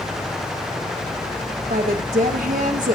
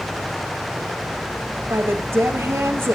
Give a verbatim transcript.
by the dead hands of